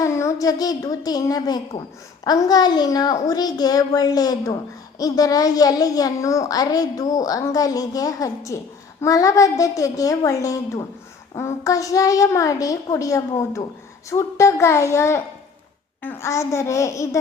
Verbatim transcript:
ಅನ್ನು ಜಗಿದು ತಿನ್ನಬೇಕು. ಅಂಗಾಲಿನ ಉರಿಗೆ ಒಳ್ಳೆಯದು. ಇದರ ಎಲೆಯನ್ನು ಅರೆದು ಅಂಗಾಲಿಗೆ ಹಚ್ಚಿ ಮಲಬದ್ಧತೆಗೆ ಒಳ್ಳೆಯದು. ಕಷಾಯ ಮಾಡಿ ಕುಡಿಯಬಹುದು. ಸುಟ್ಟ ಗಾಯ ಆದರೆ ಇದರ